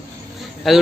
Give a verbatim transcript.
அது